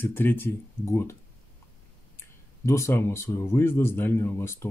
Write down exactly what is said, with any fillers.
третий год, до самого своего выезда с Дальнего Востока.